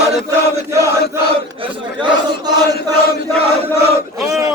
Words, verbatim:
الثابت يا الثابت اسمك يا سلطان الثابت يا الثابت.